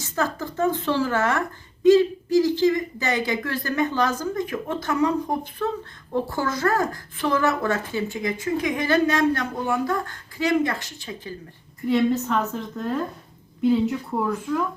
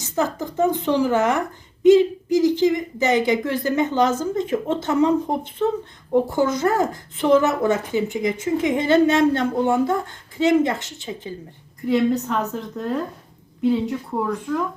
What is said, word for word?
Islatdıktan sonra bir bir iki dakika gözlemek lazımdır ki o tamam hopsun, o korja, sonra ora krem çeker. Çünkü hele nem nem olanda krem yaxşı çekilmir. Kremimiz hazırdır. Birinci korju